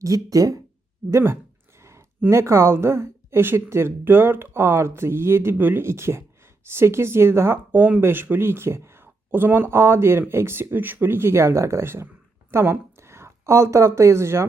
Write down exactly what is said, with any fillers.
gitti. Değil mi? Ne kaldı? Eşittir dört artı yedi bölü iki. sekiz, yedi daha on beş bölü iki. O zaman A değerim eksi üç bölü iki geldi arkadaşlar. Tamam. Alt tarafta yazacağım.